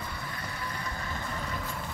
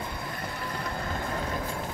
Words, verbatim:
(no speech)